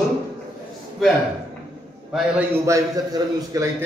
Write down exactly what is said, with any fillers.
square बा एला you bye beta theorem use केलाइते